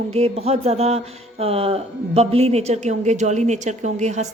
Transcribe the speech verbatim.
होंगे, बहुत ज़्यादा बबली नेचर के होंगे, जॉली नेचर के होंगे, हंस